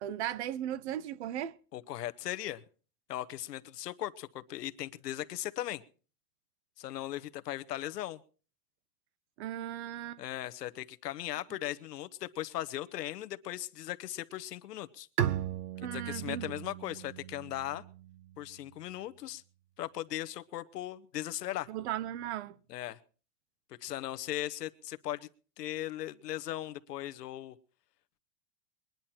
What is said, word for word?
Andar dez minutos antes de correr? O correto seria. É o aquecimento do seu corpo. Seu corpo e tem que desaquecer também. Senão evita para evitar lesão. Hum... É, você vai ter que caminhar por dez minutos, depois fazer o treino e depois desaquecer por cinco minutos. Porque hum, desaquecimento entendi. É a mesma coisa. Você vai ter que andar por cinco minutos para poder o seu corpo desacelerar. Voltar normal. É. Porque senão você, você, você pode ter lesão depois ou